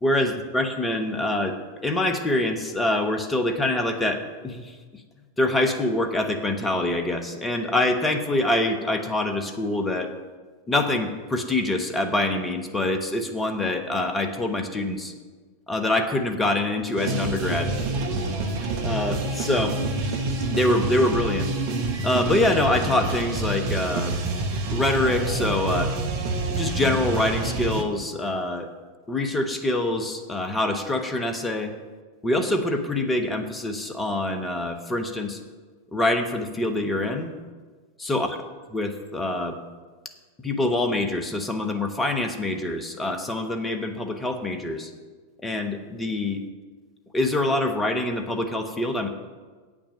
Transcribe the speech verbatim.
Whereas the freshmen, uh, in my experience, uh, were still, they kind of had like that, their high school work ethic mentality, I guess. And I, thankfully, I, I taught at a school that, nothing prestigious at, by any means, but it's it's one that uh, I told my students uh, that I couldn't have gotten into as an undergrad. Uh, so they were they were brilliant. Uh, but yeah, no, I taught things like uh, rhetoric, so uh, just general writing skills, uh, research skills, uh, how to structure an essay. We also put a pretty big emphasis on, uh, for instance, writing for the field that you're in. So I, with uh, people of all majors, so some of them were finance majors, uh, some of them may have been public health majors. And the, is there a lot of writing in the public health field? I'm,